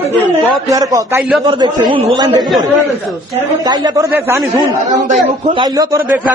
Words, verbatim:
কাইলে তোর দেখছে শুন কাইলে তোর দেখছে আমি শুন কাইলে তোর দেখছে